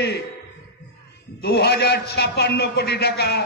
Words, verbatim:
দু হাজার ছাপ্পান্ন কোটি টাকা